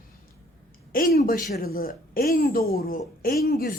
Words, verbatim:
en başarılı, en doğru, en güzel